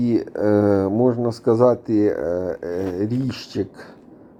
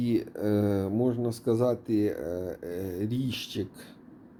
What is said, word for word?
І, можна сказати, ріжчик